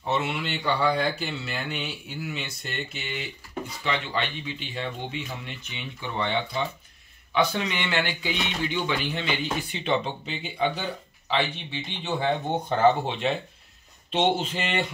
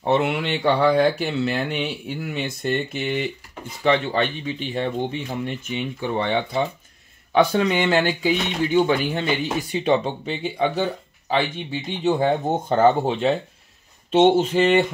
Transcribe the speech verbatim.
और उन्होंने कहा है कि मैंने इनमें से कि इसका जो आई जी बी टी है वो भी हमने चेंज करवाया था। असल में मैंने कई वीडियो बनी है मेरी इसी टॉपिक पे कि अगर आई जी बी टी जो है वो ख़राब हो जाए तो उसे